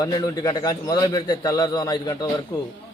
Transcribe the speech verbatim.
పన్నెండు గంట కాంచి మొదలు పెడితే తెల్లారుజామున ఐదు గంటల వరకు